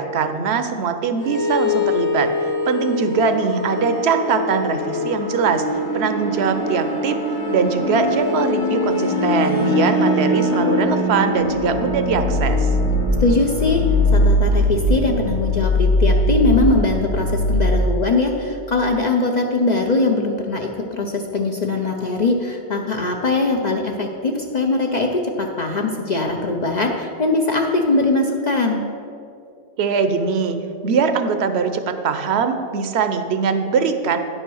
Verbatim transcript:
karena semua tim bisa langsung terlibat. Penting juga nih ada catatan revisi yang jelas, penanggung jawab tiap tim, dan juga jadwal review konsisten biar materi selalu relevan dan juga mudah diakses. Setuju sih, catatan revisi dan penanggung jawab di tiap tim memang membantu proses pembaruan ya. Kalau ada anggota tim baru yang belum pernah ikut proses penyusunan materi, langkah apa ya yang paling efektif supaya mereka itu cepat paham sejarah perubahan dan bisa aktif memberi masukan? Kayak gini, biar anggota baru cepat paham, bisa nih dengan berikan